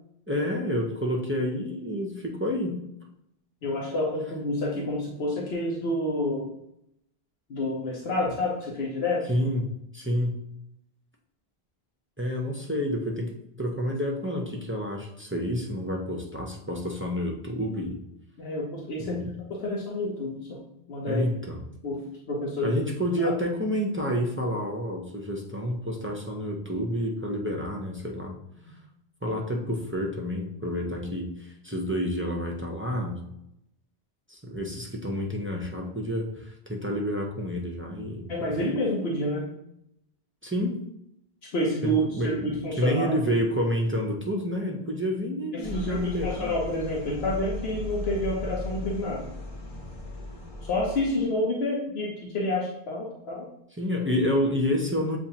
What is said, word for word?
É, eu coloquei aí e ficou aí. Eu acho que ela confundiu isso aqui como se fosse aqueles do, do mestrado, sabe? Que você fez direto. Sim, sim. É, eu não sei, depois tem que trocar uma ideia com ela, o que que ela acha disso aí, se não vai postar, se posta só no YouTube. É, eu post... Esse aqui eu postaria só no YouTube, só. Mandar É, aí então. os A professores gente podia até responsáveis. comentar aí, falar, ó, sugestão, postar só no YouTube para liberar, né, sei lá. Falar até pro Fer também, aproveitar que esses dois dias ela vai estar lá. Esses que estão muito enganchados, podia tentar liberar com ele já. E... É, mas ele mesmo podia, né? Sim, Tipo, esse do circuito ele- que nem ele funcional. veio comentando tudo, né? Ele podia vir Esse do e já circuito deixar. funcional, por exemplo, ele tá vendo que não teve alteração, não teve nada. Só assiste de novo e vê e o que, que ele acha que falta, tal. Sim, e, eu, e esse eu não